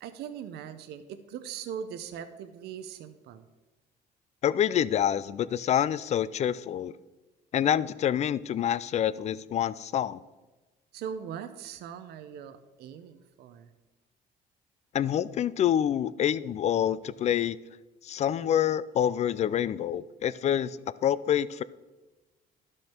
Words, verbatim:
I can imagine. It looks so deceptively simple. It really does, but the sound is so cheerful, and I'm determined to master at least one song. So, what song are you aiming for? I'm hoping to able to play Somewhere Over the Rainbow. It feels appropriate for